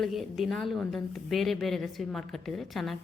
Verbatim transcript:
ಗೆ ದಿನಾಲು ಒಂದೊಂದು ಬೇರೆ ಬೇರೆ ರೆಸಿಪಿ ಮಾಡಿಕೊಟ್ಟಿದ್ರೆ ಚೆನ್ನಾಗಿ